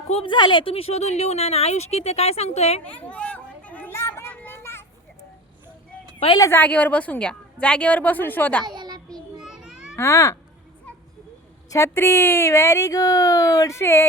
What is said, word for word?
खूप झाले, तुम्ही शोधून लिहून आणा. आयुष किती काय सांगतोय? पहिलं जागेवर बसून घ्या, जागेवर बसून शोधा. हा, छत्री. Very good.